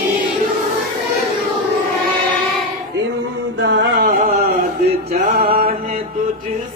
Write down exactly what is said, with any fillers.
इमदाद चाहे तुझसे